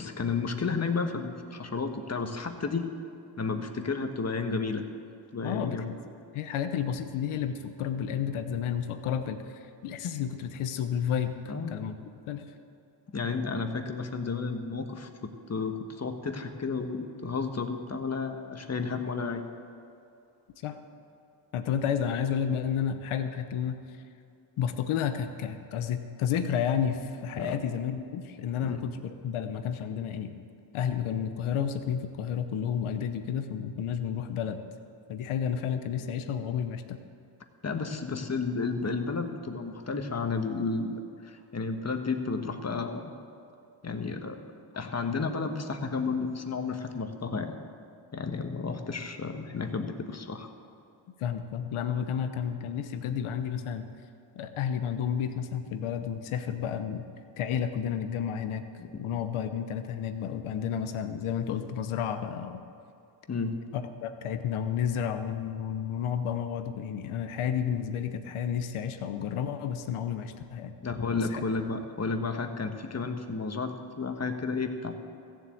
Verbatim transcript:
بس كان المشكلة هناك بقى في الحشرات وبتاع، بس حتى دي لما بفتكرها بتبقى أيام جميلة، بتبقى اه أيام جميلة. بالظبط، هي الحاجات البسيطة دي هي اللي بتفكرك بالأيام بتاعت زمان، وتفكرك بال... بالإحساس اللي كنت بتحسه بالفايب، اه كان مختلف. يعني انت انا فاكر مثلا زمان الموقف، كنت كنت تقعد تضحك كده وتهزر وبتاع، ولا شايل هم ولا اي. صح. طب انت عايز عايز اقول لك بقى ان انا حاجه من الحاجات اللي انا بفتقدها ك... ك... كذك... كذكرى يعني في حياتي زمان طفل، ان انا ما كنتش بروح بلد، ما كانش عندنا يعني اهلي كانوا من القاهره وساكنين في القاهره كلهم واجدادي وكده، فما كناش بنروح بلد. فدي حاجه انا فعلا كان نفسي اعيشها وعمري ما عشتها. لا بس بس ال- ال- البلد بتبقى مختلفة عن ال... يعني البلد دي انت بتروح بقى، يعني احنا عندنا بلد، بس احنا كان برضه، بس انا عمري في حياتي ما رحتها يعني. يعني ما روحتش هناك قبل كده الصراحة. فاهمك فاهمك لا انا انا كان كان نفسي بجد يبقى عندي مثلا اهلي ما عندهم بيت مثلا في البلد، ونسافر بقى ن- كعيله كلنا نتجمع هناك ونقعد بقى يومين ثلاثه هناك بقى، ويبقى عندنا مثلا زي ما انت قلت مزرعه بقى، امم. الأرض بقى بتاعتنا ونزرع ون- ون- ونقعد بقى مع بعض. يعني أنا الحياة دي بالنسبة لي كانت حياة نفسي أعيشها أو أجربها، بس أنا عمري ما عشتها يعني. لا هقول لك بس هقول لك بقى هقول لك بقى حاجة كان في كمان في المزرعة دي، كان في بقى حاجة كده ايه بتاع